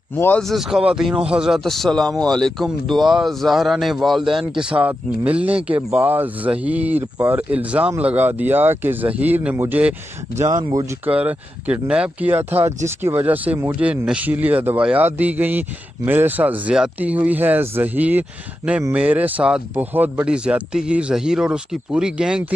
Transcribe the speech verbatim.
मुअज़्ज़िज़ ख़वातीन व हज़रात, अस्सलामु अलैकुम। दुआ ज़हरा ने वालिदैन के साथ मिलने के बाद ज़हीर पर इल्ज़ाम लगा दिया कि ज़हीर ने मुझे जानबूझकर किडनैप किया था, जिसकी वजह से मुझे नशीली दवायात दी गई, मेरे साथ ज़्यादती हुई है। ज़हीर ने मेरे साथ बहुत बड़ी ज़्यादती की। ज़हीर और उसकी पूरी गैंग थी।